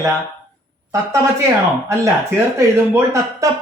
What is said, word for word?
തത്തമ്മച്ചയാണോ? അല്ല, ചേർത്ത് എഴുതുമ്പോൾ തത്ത